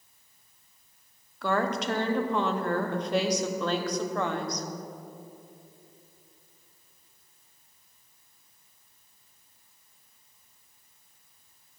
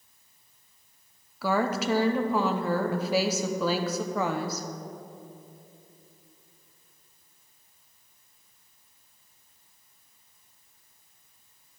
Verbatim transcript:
Garth turned upon her a face of blank surprise.